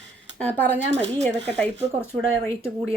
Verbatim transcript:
പറഞ്ഞാൽ മതി ഏതൊക്കെ ടൈപ്പ് കുറച്ചുകൂടെ റേറ്റ് കൂടിയ